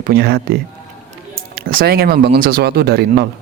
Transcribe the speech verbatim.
punya hati. Saya ingin membangun sesuatu dari nol.